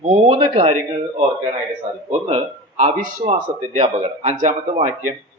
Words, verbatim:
മൂന്ന് കാര്യങ്ങൾ ഓർക്കാനായിട്ട് സാധിക്കും. ഒന്ന്, അവിശ്വാസത്തിന്റെ അപകടം. അഞ്ചാമത്തെ വാക്യം